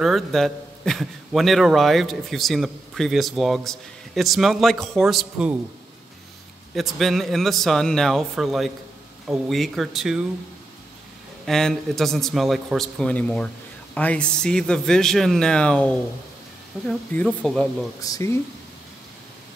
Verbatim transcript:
that when it arrived, if you've seen the previous vlogs, it smelled like horse poo. It's been in the sun now for like a week or two, and it doesn't smell like horse poo anymore. I see the vision now. Look how beautiful that looks, see?